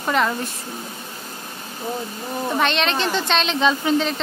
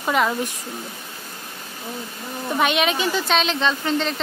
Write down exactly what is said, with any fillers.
করে আরো বেশি সুন্দর। তো ভাইয়ারা কিন্তু চাইলে গার্লফ্রেন্ডদের একটা